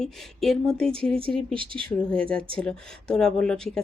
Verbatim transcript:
এর মধ্যেই ঝিরিঝিরি বৃষ্টি শুরু হয়ে যাচ্ছিল। তোরা বললো ঠিক আছে